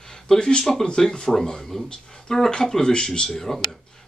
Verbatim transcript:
But if you stop and think for a moment, there are a couple of issues here, aren't there?